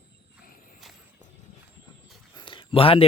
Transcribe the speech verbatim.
บ่ทันได้